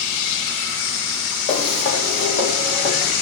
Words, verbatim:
(no speech)